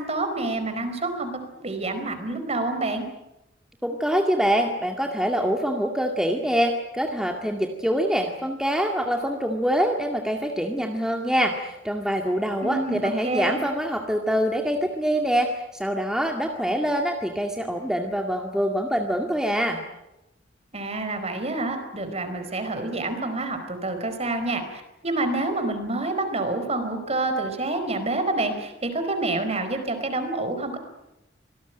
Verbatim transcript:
tốt nè mà năng suất không có bị giảm mạnh lúc đầu không bạn? Cũng có chứ bạn, bạn có thể là ủ phân hữu cơ kỹ nè, kết hợp thêm dịch chuối nè, phân cá hoặc là phân trùng quế để mà cây phát triển nhanh hơn nha. Trong vài vụ đầu á, thì Ừm, bạn ok. hãy giảm phân hóa học từ từ để cây thích nghi nè. Sau đó đất khỏe lên á, thì cây sẽ ổn định và vườn vườn vẫn bền vững thôi à. À là vậy á hả? Được rồi mình sẽ thử giảm phân hóa học từ từ coi sao nha. Nhưng mà nếu mà mình mới bắt đầu ủ phân hữu cơ từ rác nhà bếp á bạn thì có cái mẹo nào giúp cho cái đống ủ không